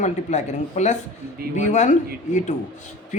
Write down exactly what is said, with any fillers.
multiply करेंगे plus B one E to, फिर